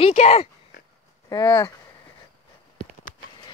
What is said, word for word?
ठीक है। हाँ